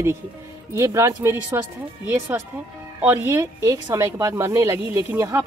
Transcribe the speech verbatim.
देखिए ये ब्रांच मेरी स्वस्थ है, ये स्वस्थ है और ये एक समय के बाद मरने लगी, लेकिन यहाँ